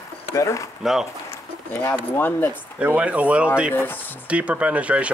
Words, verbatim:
Better? No. They have one that's... It went a little deep, deeper penetration.